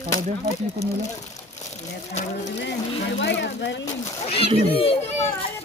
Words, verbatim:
Kalau dia